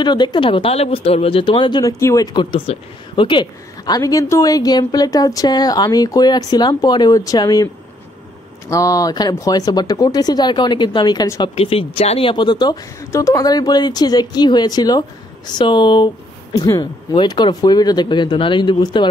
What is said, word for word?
দেখতে থাকো, তাহলে বুঝতে পারবো যে তোমাদের জন্য কি ওয়েট করতেছে। ওকে, আমি কিন্তু এই গেম প্লেটা হচ্ছে আমি করে রাখছিলাম, পরে হচ্ছে আমি এখানে ভয়েস ওভারটা করতেছি, যার কারণে কিন্তু আমি এখানে সব কিছুই জানি আপাতত। তো তোমাদের আমি বলে দিচ্ছি যে কি হয়েছিল। সো ওয়েট করো, ফুল ভিডিও দেখো কিন্তু, নাহলে কিন্তু বুঝতে পারবো।